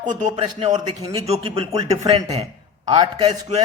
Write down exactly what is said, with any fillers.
आपको दो प्रश्न और दिखेंगे जो कि बिल्कुल डिफरेंट हैं। आठ का स्क्वायर